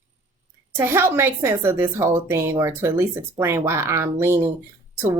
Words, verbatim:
To help make sense of this whole thing, or to at least explain why I'm leaning towards